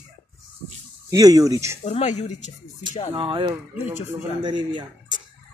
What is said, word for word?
Io Juric. Ormai Juric è ufficiale. No, io Juric lo, lo prenderei via.